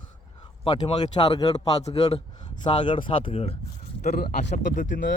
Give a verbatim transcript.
पाठीमागे चार गड, पाच गड, सहा गड, सात गड. तर अशा पद्धतीनं